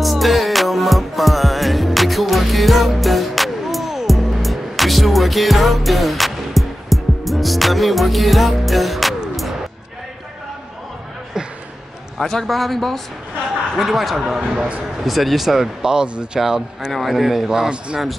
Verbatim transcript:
stay on my mind. We can work it out, yeah. We should work it out, yeah. Just let me work it out, yeah. I talk about having balls? When do I talk about having balls? He said you said balls as a child. I know, I and did. Then they lost. No, I'm, no, I'm just